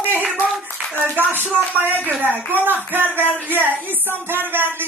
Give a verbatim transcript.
mehriban qarşılanmaya görə, qonaqpərvərliyə, insanpərvərliyə